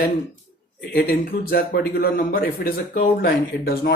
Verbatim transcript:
then it includes that particular number. If it is a curved line, it does not